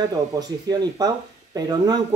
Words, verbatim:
oposición y Pau, pero no han